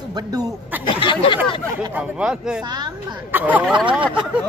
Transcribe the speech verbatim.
Itu bedu. Apa sih? Sama. Oh.